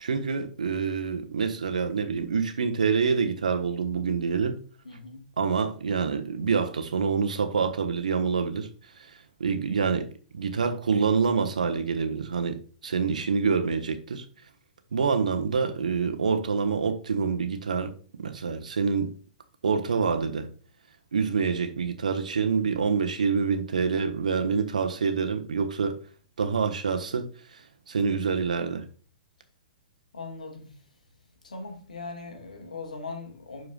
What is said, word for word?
Çünkü e, mesela ne bileyim üç bin T L'ye de gitar buldum bugün diyelim. Hı hı. Ama yani bir hafta sonra onu sapa atabilir, yamulabilir. E, Yani gitar kullanılamaz hale gelebilir. Hani senin işini görmeyecektir. Bu anlamda e, ortalama optimum bir gitar mesela senin orta vadede üzmeyecek bir gitar için bir on beş yirmi bin T L vermeni tavsiye ederim. Yoksa daha aşağısı seni üzer ileride. Anladım. Tamam yani e, o zaman